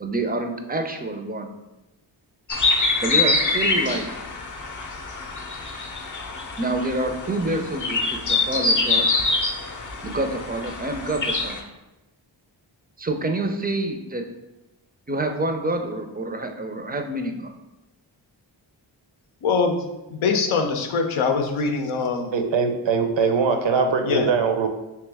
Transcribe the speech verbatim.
but they aren't actual one. But they are still life. Now there are two persons, which is the Father God, the God the Father, and God the Son. So can you say that you have one God or, or, or have many gods? Well, based on the scripture, I was reading. Um, hey, hey, hey, hey, Juan, can I break yeah. this down real